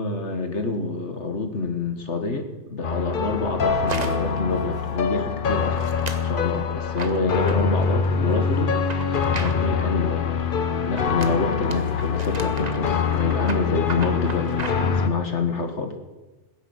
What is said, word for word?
آآ جاله عروض من السعودية بأض بأربع أضعاف الراتب المبلغ، هو بياخد كتير أصلًا ما شاء الله، بس هو جاله أربع أضعاف اللي رفضه عشان إيه، قال لأ أنا لو رُحت هناك مسافة هتبقى هيبقى عامل زي النظام دلوقتي، ما تسمعش عنه حاجة خالص.